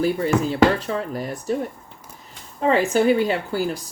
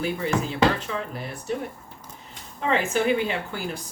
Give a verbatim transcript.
Libra is in your birth chart. Let's do it. All right, so here we have Queen of Swords.